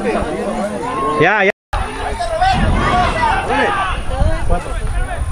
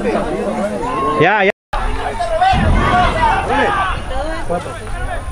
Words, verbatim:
Ya, ya. Cuatro.